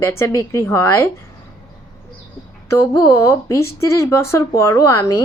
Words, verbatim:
বেচা বিক্রি হয়, তবুও বিশ তিরিশ বছর পরও আমি